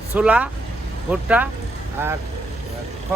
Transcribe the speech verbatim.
ছোলা, ভুট্টা আর